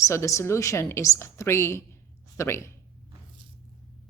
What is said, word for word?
So the solution is three, three.